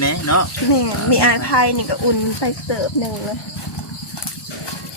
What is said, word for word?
เนาะแม่มีอายไพ่นี่ก็อุ่นไปเติบหนึ่งเลย